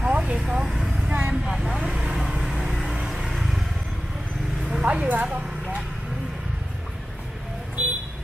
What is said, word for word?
Khó vậy con? Sao em mệt đó? Khỏi vừa hả con? Dạ.